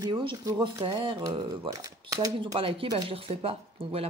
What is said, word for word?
vidéo, je peux refaire, euh, voilà. Celles qui ne sont pas likées, ben, je ne les refais pas. Donc voilà.